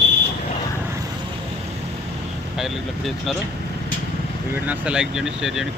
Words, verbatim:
టైర్లు ఇట్లా చేస్తున్నారు. ఈ వీడియో నచ్చితే లైక్ చేయండి, షేర్ చేయండి.